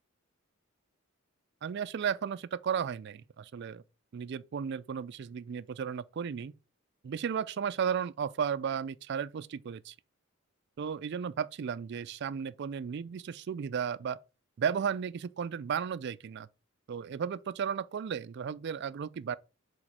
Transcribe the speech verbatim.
আমি আসলে এখনো সেটা করা হয় নাই। আসলে নিজের পণ্যের কোনো বিশেষ দিক নিয়ে প্রচারণা করিনি। বেশিরভাগ সময় সাধারণ অফার বা আমি ছাড়ের পোস্টই করেছি। তো এইজন্য ভাবছিলাম যে সামনে পণ্যের নির্দিষ্ট সুবিধা বা ব্যবহার নিয়ে কিছু কনটেন্ট বানানো যায় কিনা? তো এভাবে প্রচারণা করলে গ্রাহকদের আগ্রহ কি বাড়